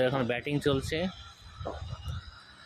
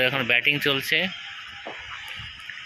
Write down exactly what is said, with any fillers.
এখন ব্যাটিং চলছে।